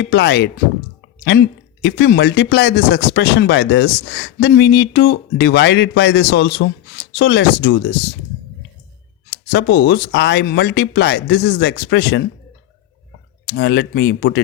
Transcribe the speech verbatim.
multiply it, and if we multiply this expression by this, then we need to divide it by this also. So let's do this. Suppose I multiply, this is the expression, uh, let me put it